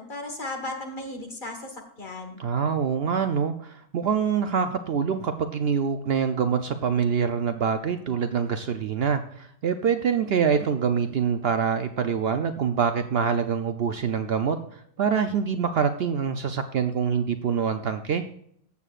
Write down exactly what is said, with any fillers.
para sa batang mahilig sa sasakyan. Ah, oo nga 'no. Mukhang nakakatulong kapag iniuugnay ang gamot sa pamilyar na bagay tulad ng gasolina. Eh, puwede rin kaya itong gamitin para ipaliwanag kung bakit mahalagang ubusin ang gamot para hindi makarating ang sasakyan kung hindi puno ang tangke?